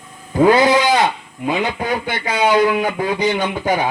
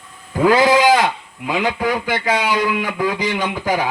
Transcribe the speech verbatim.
ಪೂರ್ವ ಮನಪೂರ್ತಕ ಅವ್ರನ್ನ ಬೂದಿ ನಂಬ್ತಾರ.